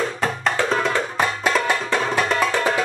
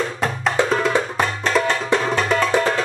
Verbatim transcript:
(no speech)